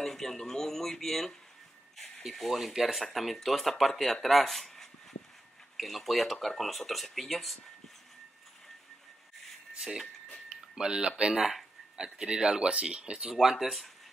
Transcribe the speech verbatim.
Limpiando muy muy bien y puedo limpiar exactamente toda esta parte de atrás que no podía tocar con los otros cepillos. Sí, vale la pena adquirir algo así. Estos guantes